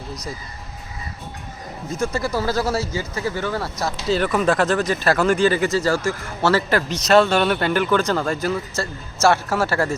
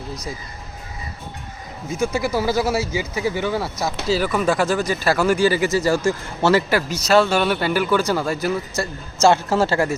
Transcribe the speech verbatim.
ওই সাইড ভিতর থেকে তোমরা যখন এই গেট থেকে বেরোবে না, চারটে এরকম দেখা যাবে যে ঠেকানো দিয়ে রেখেছে, যেহেতু অনেকটা বিশাল ধরনের প্যান্ডেল করেছে না, তাই জন্য চারখানা ঠেকা দিয়েছে।